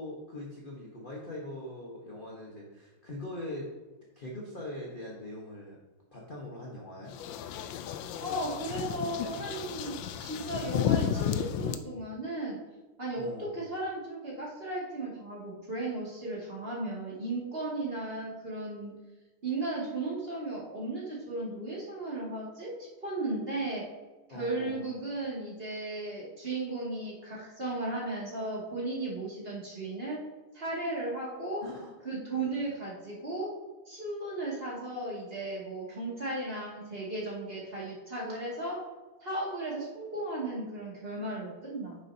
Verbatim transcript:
그 지금 이 그 화이트 타이거 영화는 이제 그거의 계급 사회에 대한 내용을 바탕으로 한 영화예요. 어 그래서 한 진짜 영화의 칠십 분 동안은 아니 어떻게 사람이 저렇게 가스라이팅을 당하고 브레인워시를 당하면 인권이나 그런 인간의 존엄성이 없는지 저런 노예 생활을 하지 싶었는데 어, 어. 결국은 이제 주인공이 각성을 하면서 본인이 모시던 주인을 살해를 하고 그 돈을 가지고 신분을 사서 이제 뭐 경찰이랑 재계, 정계 다 유착을 해서 사업을 해서 성공하는 그런 결말로 끝나.